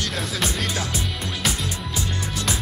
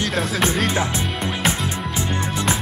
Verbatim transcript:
Señorita, señorita.